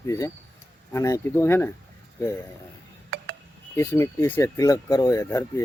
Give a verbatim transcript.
છે અને કીધું છે ને કે ઇસમી તીસે તિલક કરો એ ધરતી